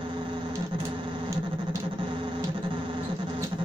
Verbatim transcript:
(no speech)